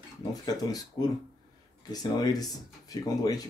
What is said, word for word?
não ficar tão escuro, porque senão eles ficam doentes